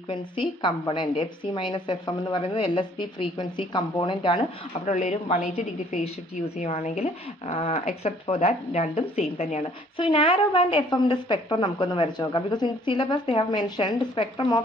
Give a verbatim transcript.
Frequency component F C minus F M എന്ന് പറയുന്നത് L S P frequency component ആണ്. അവിടെ ഉള്ളൊരു one eighty degree phase shift use ചെയ്യുവാണെങ്കിൽ എക്സെപ്റ്റ് ഫോർ ദാറ്റ് രണ്ടും സെയിം തന്നെയാണ്. സോ ഈ നാരോ ബാൻഡ് എഫ് എമ്മിൻ്റെ സ്പെക്ട്രം നമുക്കൊന്ന് വരച്ച് നോക്കാം. Because in syllabus they have mentioned spectrum of